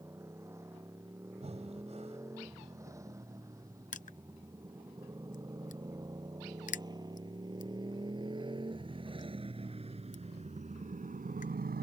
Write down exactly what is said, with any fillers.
(no speech)